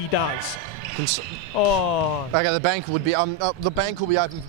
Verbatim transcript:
he does. Oh. Okay, the bank would be um, uh, the bank will be open